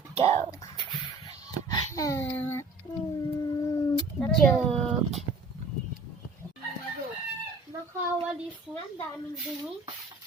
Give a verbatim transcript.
Go. Uh, mm, joke. Nakaawalis nga, daming dumi.